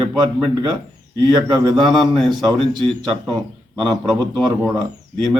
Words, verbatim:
డిపార్ట్మెంట్గా ఈ యొక్క విధానాన్ని సవరించి చట్టం మన ప్రభుత్వం వారు కూడా దీని